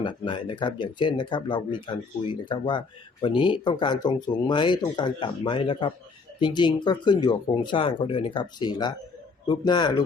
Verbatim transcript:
ขนาดไหนนะครับอย่างเช่นนะครับเรามีการคุยนะครับว่าวันนี้ต้องการทรงสูงไหมต้องการต่ำไหมนะครับจริงๆก็ขึ้นอยู่กับโครงสร้างเขาด้วยนะครับสี่ละรูปหน้ารูป